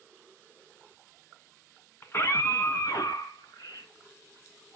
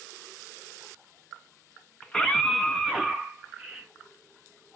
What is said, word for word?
(no speech)